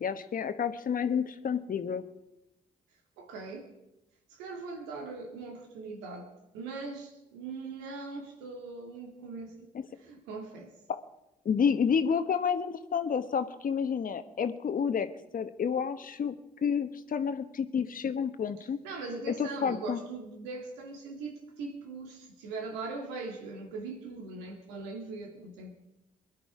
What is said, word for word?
E acho que acaba por ser mais interessante, digo eu. Ok. Se calhar vou-lhe dar eh, uma oportunidade, mas não estou muito convencida, É assim, confesso. Digo, digo eu que é mais interessante, é só porque imagina, é porque o Dexter eu acho que se torna repetitivo, chega a um ponto, Não, mas eu estou atenção, eu farta. gosto do Dexter no sentido que, tipo, se estiver a dar, eu vejo. Eu nunca vi tudo, nem planeio ver, não tenho.